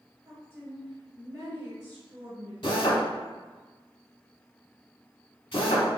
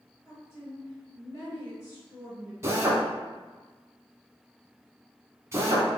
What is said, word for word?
packed in many extraordinary